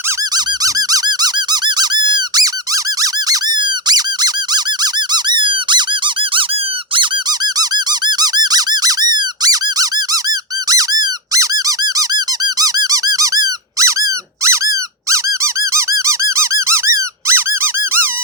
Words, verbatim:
(no speech)